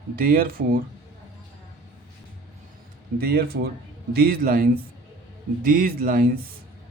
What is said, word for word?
Therefore, therefore, these lines, these lines